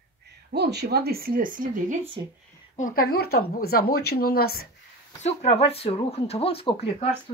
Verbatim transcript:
Волчьей воды следы, видите? Вон ковер там замочен у нас. Всю кровать, все рухнуто. Вон сколько лекарств.